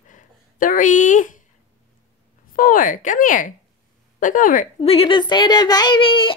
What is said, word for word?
three, four. Come here. Look over. Look at the stand-up baby.